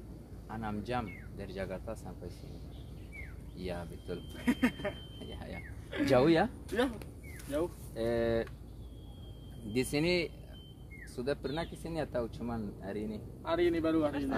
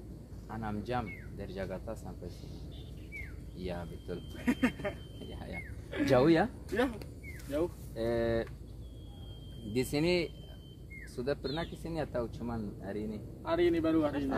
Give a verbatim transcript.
enam jam dari Jakarta sampai sini. Iya betul. Ya, ya. Jauh ya? Ya, jauh. Eh, di sini sudah pernah ke sini atau cuman hari ini? Hari ini baru hari ini.